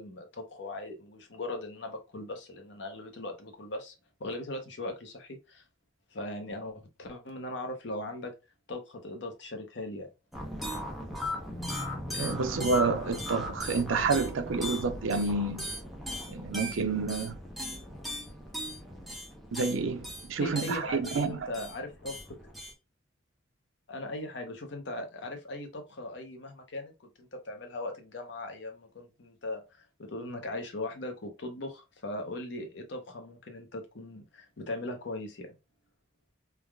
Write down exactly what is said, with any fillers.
طبخ وعادي، مش مجرد ان انا باكل بس، لان انا اغلبيه الوقت باكل بس، واغلبيه الوقت مش هو اكل صحي. فيعني انا مهتم ان انا اعرف لو عندك طبخه تقدر تشاركها لي يعني. بص، هو الطبخ انت حابب تاكل ايه بالظبط يعني؟ ممكن زي ايه؟ شوف انت اي حابب حاجه ايه. انت عارف طبخه. انا اي حاجه، شوف انت عارف اي طبخه، اي مهما كانت كنت انت بتعملها وقت الجامعه، ايام ما كنت انت بتقول انك عايش لوحدك وبتطبخ، فقول لي ايه طبخه ممكن انت تكون بتعملها كويس يعني.